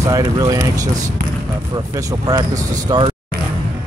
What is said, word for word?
Excited, really anxious uh, for official practice to start.